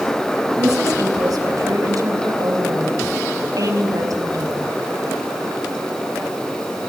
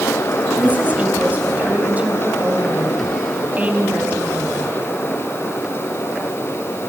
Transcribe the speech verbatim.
This is equals to three into the whole number, eighty minus one.